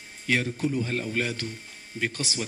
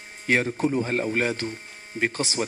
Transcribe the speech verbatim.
يركلها الأولاد بقسوة